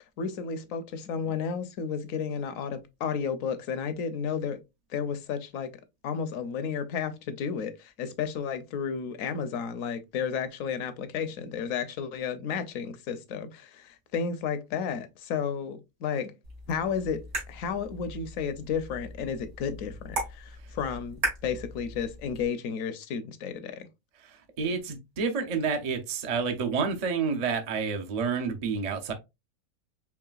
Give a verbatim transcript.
recently spoke to someone else who was getting into audio audiobooks, and I didn't know there there was such like almost a linear path to do it, especially like through Amazon. Like there's actually an application, there's actually a matching system, things like that. So like how is it how would you say it's different and is it good different from basically just engaging your students day to day? It's different in that it's uh, like the one thing that I have learned being outside